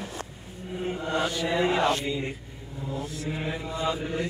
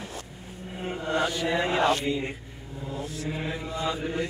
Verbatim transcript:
Asher Yavi, Moshe